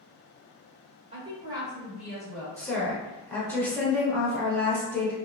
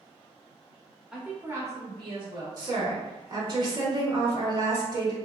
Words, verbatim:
I think perhaps it would be as well. Sir, after sending off our last data